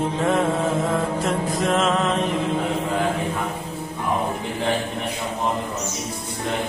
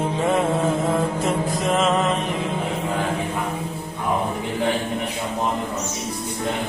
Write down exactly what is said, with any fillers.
لا تجزعي. أعوذ بالله من الشيطان الرجيم. بسم الله